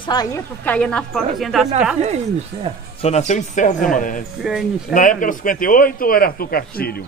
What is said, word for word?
Saía, caía nas palmezinhas das casas. Em Serra. O senhor nasceu em Serra dos Amoreiros. É, Na época era cinquenta e oito ou era Arthur Castilho?